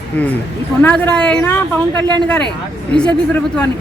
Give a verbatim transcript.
ఈ పునాదురాయి అయినా పవన్ కళ్యాణ్ గారే బీజేపీ ప్రభుత్వానికి.